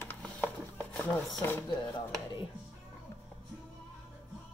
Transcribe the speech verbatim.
Smells so good already.